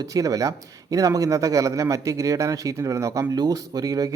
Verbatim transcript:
കൊച്ചിയിലെ വില. ഇനി നമുക്ക് ഇന്നത്തെ കേരളത്തിലെ മറ്റ് ഗ്രേഡ് ആൻഡ് ഷീറ്റിൻ്റെ വില നോക്കാം. ലൂസ് ഒരു കിലോയ്ക്ക്